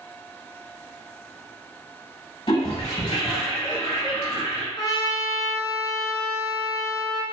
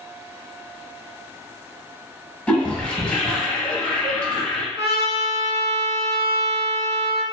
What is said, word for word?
(no speech)